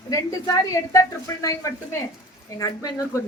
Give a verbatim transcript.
ரெண்டு சாரி எடுத்தா triple nine மட்டுமே. எங்க அட்மின் கொஞ்சம்